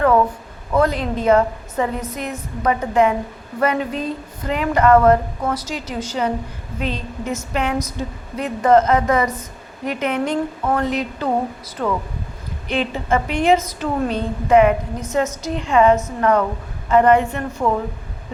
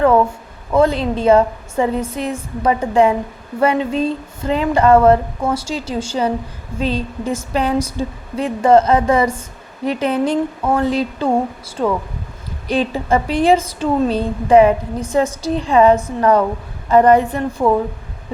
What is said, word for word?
of all India services, but then when we framed our constitution, we dispensed with the others, retaining only two strokes. It appears to me that necessity has now arisen for